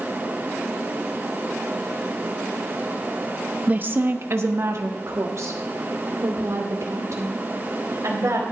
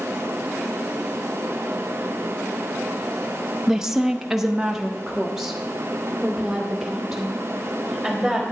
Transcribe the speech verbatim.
"They sank as a matter of course," replied the captain, "and that